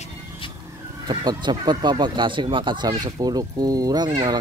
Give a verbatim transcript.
Cepet-cepet papa kasih makan jam sepuluh kurang malah